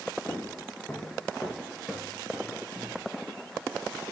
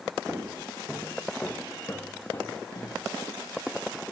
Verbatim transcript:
(no speech)